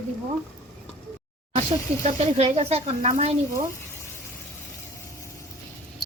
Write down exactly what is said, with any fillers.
দিব। আমার শুটকির তরকারি হয়ে গেছে, এখন নামায় নিব।